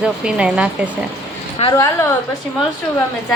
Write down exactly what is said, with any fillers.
જો ફીનાઈ નાખે છે. સારું હાલો પછી મળશું અમે.